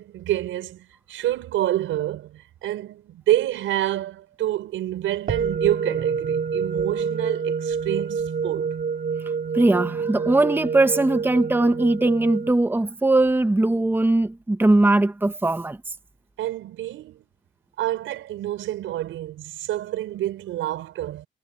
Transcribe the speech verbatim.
Ganesh should call her, and they have to invent a new category: emotional extreme sport. Priya, the only person who can turn eating into a full blown dramatic performance. And we are the innocent audience suffering with laughter.